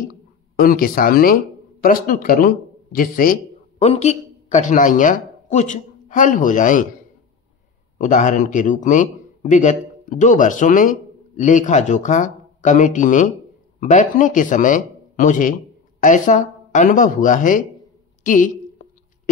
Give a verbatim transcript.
उनके सामने प्रस्तुत करूं, जिससे उनकी कठिनाइयां कुछ हल हो जाएं। उदाहरण के रूप में विगत दो वर्षों में लेखा जोखा कमेटी में बैठने के समय मुझे ऐसा अनुभव हुआ है कि